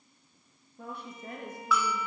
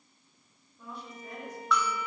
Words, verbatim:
Well, she said it's fully